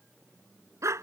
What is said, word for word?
(no speech)